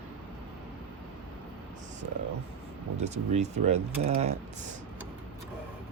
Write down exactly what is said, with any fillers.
So we'll just rethread that.